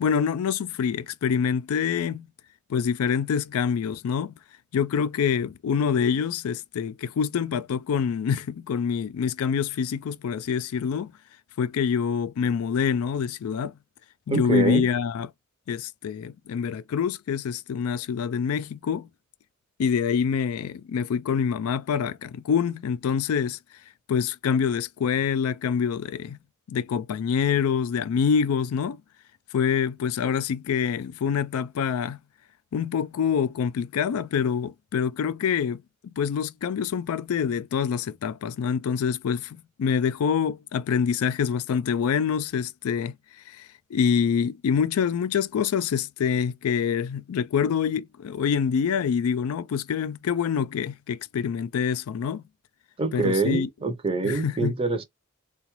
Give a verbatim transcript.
bueno, no, no sufrí, experimenté pues diferentes cambios, ¿no? Yo creo que uno de ellos, este, que justo empató con, con mi- mis cambios físicos, por así decirlo, fue que yo me mudé, ¿no? De ciudad. Yo Ok, vivía, este, en Veracruz, que es, este, una ciudad en México, y de ahí me, me fui con mi mamá para Cancún. Entonces, pues cambio de escuela, cambio de, de compañeros, de amigos, ¿no? Fue, pues ahora sí que fue una etapa un poco complicada, pero, pero creo que pues los cambios son parte de todas las etapas, ¿no? Entonces, pues me dejó aprendizajes bastante buenos, este y, y muchas, muchas cosas este, que recuerdo hoy, hoy en día y digo, no, pues qué, qué bueno que, que experimenté eso, ¿no? ok, Pero sí, ok, qué interesante.